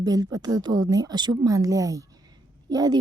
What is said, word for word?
बेलपत्र तोडणे अशुभ मानले आहे. या